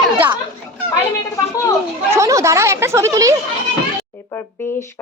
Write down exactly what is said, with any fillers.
যা শোনো, দাঁড়াও একটা ছবি তুলি। এরপর বেশ